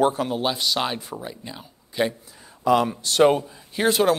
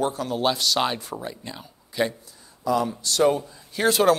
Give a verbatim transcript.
work on the left side for right now, okay? Um, so here's what I